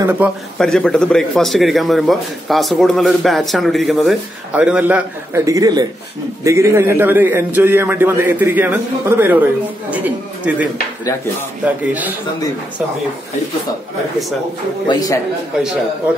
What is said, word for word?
ഇപ്പോൾ പരിചയപ്പെട്ടത് ബ്രേക്ക്ഫാസ്റ്റ് കഴിക്കാൻ വരുമ്പോൾ കാസർഗോഡ് നല്ലൊരു ബാച്ചാണ് ഇവിടെ ഇരിക്കുന്നത്. അവര് നല്ല ഡിഗ്രി അല്ലേ, ഡിഗ്രി കഴിഞ്ഞിട്ട് അവര് എൻജോയ് ചെയ്യാൻ വേണ്ടി വന്ന് എത്തിയിരിക്കുകയാണ്. ഒന്ന് പേര് പറയൂ. ജിതിൻ, രാകേഷ്, സന്ദീപ്, സന്ദീപ്, ഹരിപ്രസാദ്, ഹരിപ്രസാദ്, വൈശാഖ്, വൈശാഖ്.